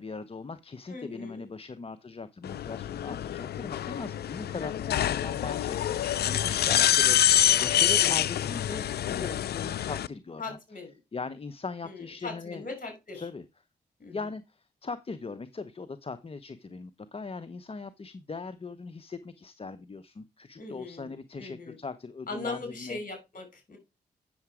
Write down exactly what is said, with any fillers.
bir arada olmak Hı kesinlikle benim, hı. hani, başarımı artıracaktır, motivasyonumu artıracaktır ama en az bir Tabii, taraftan tabii. bundan bahsediyorum. Çünkü bir noktada başarı elde edince bir süre sonra takdir görmek. Tatmin. Yani insan yaptığı Hımm, işlerin, tatmin hani ve takdir. Tabii. Hı hı. Yani takdir görmek tabii ki o da tatmin edecektir beni mutlaka. Yani insan yaptığı işin değer gördüğünü hissetmek ister biliyorsun. Hı Küçük de olsa, hı. hani, bir Hı teşekkür, hı. takdir, Anlamlı bir şey ödüllendirme yapmak. Hı.